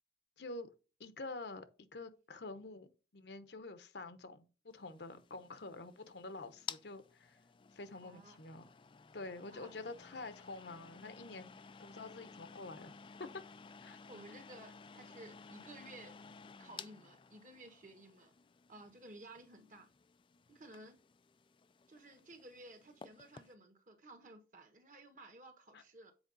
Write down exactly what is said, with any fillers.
就一个一个科目里面就会有三种不同的功课，然后不同的老师，就非常莫名其妙。对，我觉我觉得太匆忙了，那一年都不知道自己怎么过来的。我们这个它是一个月考一门，一个月学一门，啊，就感觉压力很大。你可能就是这个月他全部上这门课，看了他就烦，但是他又马上又要考试了，